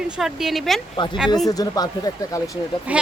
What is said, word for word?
Screenshot দিয়ে নেবেন এবং পার্টি ড্রেসের জন্য পারফেক্ট একটা কালেকশন এটা।